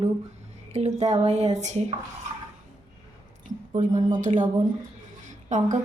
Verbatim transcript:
এগুলো দেওয়াই আছে, পরিমাণ মতো লবণ, লঙ্কা